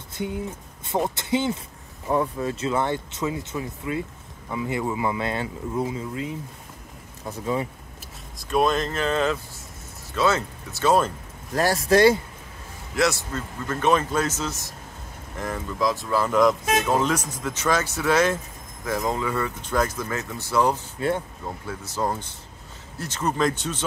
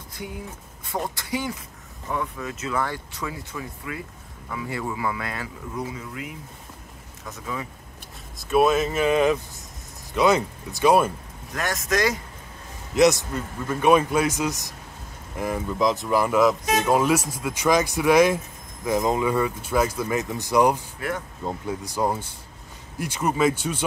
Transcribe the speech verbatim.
fourteenth of uh, July twenty twenty-three. I'm here with my man Rune Ream. How's it going? It's going, uh, it's going, it's going. Last day? Yes, we've, we've been going places and we're about to round up. We're going to listen to the tracks today. They have only heard the tracks they made themselves. Yeah. We're going to play the songs. Each group made two songs.